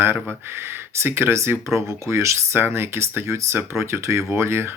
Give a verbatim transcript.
нерви, скільки разів провокуєш сцени, які стаються проти твоєї волі,